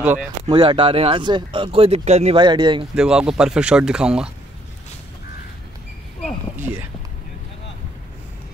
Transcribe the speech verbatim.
को मुझे हटा रहे हैं यहाँ से, कोई दिक्कत नहीं भाई, हट जाएंगे। देखो आपको परफेक्ट शॉट दिखाऊंगा ये।